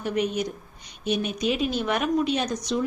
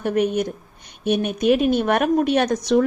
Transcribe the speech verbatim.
ஆகவே இரு. என்னை தேடி நீ வர முடியாத சூழல்